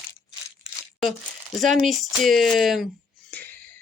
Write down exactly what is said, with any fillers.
Замість